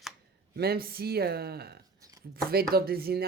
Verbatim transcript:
Même si euh, vous pouvez être dans des énergies